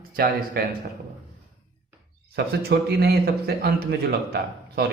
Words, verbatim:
चार इसका आंसर होगा। सबसे छोटी नहीं, सबसे अंत में जो लगता है, सॉरी